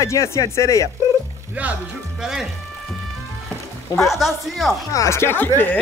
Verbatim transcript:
assim, ó, de sereia. Viado, pera aí. Ah, dá assim, ó. Ah, acho que é aqui.